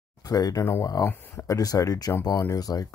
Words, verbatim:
played in a while, I decided to jump on. It was like